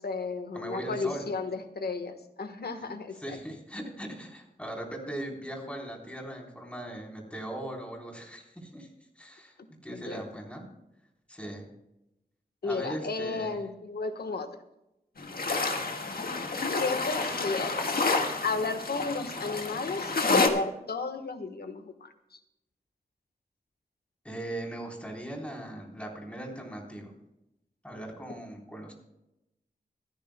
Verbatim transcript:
eh, o me voy una al sol. colisión de estrellas. Ajá, Sí, exacto. de repente viajo a la Tierra en forma de meteoro o algo así. ¿Qué será, pues, no? Sí. A ver, Mira, este, eh, y voy con otra. ¿Qué prefieres? ¿Hablar con los animales o hablar todos los idiomas humanos? eh, me gustaría la, la primera alternativa, hablar con, con los